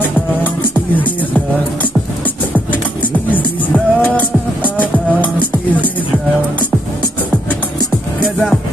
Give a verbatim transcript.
is this love? Is this love? Is this love? 'Cause I